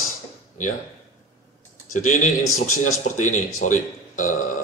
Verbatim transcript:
ya. Jadi ini instruksinya seperti ini, sorry. Uh,